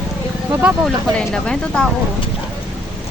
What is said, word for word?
Mababaw lang pala yung laban. Ito tao.